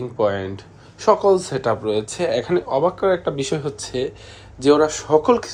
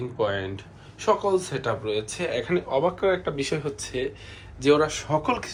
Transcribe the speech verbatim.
Point সকল set up রয়েছে। এখানে অবাক করার একটা বিষয় হচ্ছে যে ওরা সকল